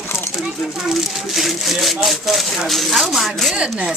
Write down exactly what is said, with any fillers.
Oh my goodness.